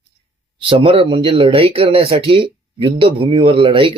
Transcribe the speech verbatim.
समर म्हणजे लढाई करण्यासाठी, युद्धभूमीवर लढाई